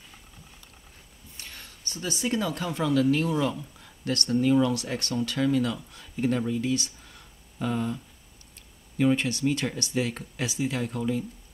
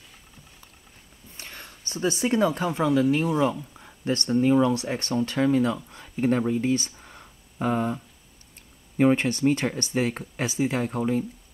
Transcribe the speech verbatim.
So the signal comes from the neuron. That's the neuron's axon terminal. You're gonna release uh, neurotransmitter acetyl acetylcholine